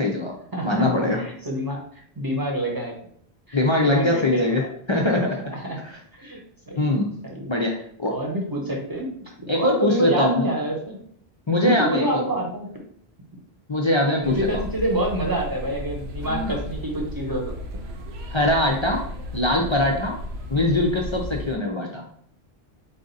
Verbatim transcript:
सही जवाब मानना पड़ेगा। तो दिमाग दिमाग लगा है। दिमाग लग गया सही जगह। सही हम्म सही। बढ़िया। ओ, और भी पूछ सकते हैं एक और और पूछ तुमको लेता याद नहीं हूँ। आ रहा है सर। मुझे पूछो याद है पूछो, एक आपको और। आता है। मुझे याद है, मैं पूछ मुझे तो लेता हूँ। तुझसे बहुत मजा आता है भाई, अगर दिमाग हम्म, कसने की कुछ चीज हो तो। हरा आटा, लाल पराठा, मिलजुल कर सब सखियों ने बांटा।